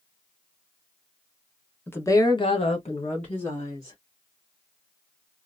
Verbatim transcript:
But the bear got up and rubbed his eyes.